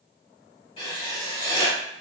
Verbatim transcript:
(no speech)